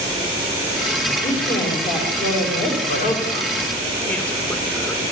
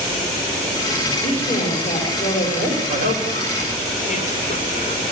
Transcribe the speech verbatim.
Weekend at Willow Bridge. Right. Oak. Can't put the